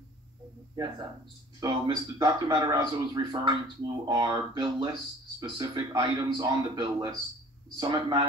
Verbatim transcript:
Yes, sir. So, Mister Doctor Matarazzo is referring to our bill list, specific items on the bill list. Summit Management